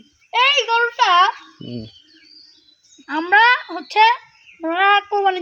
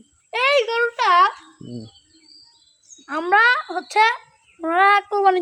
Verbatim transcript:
এই গরুটা আমরা হচ্ছে ওরা কোরবানি